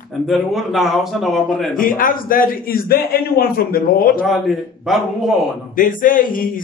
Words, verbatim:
He asked that, is there anyone from the Lord? They say he is